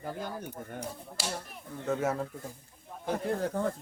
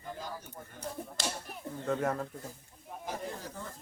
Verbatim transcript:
डबियानर के कहाँ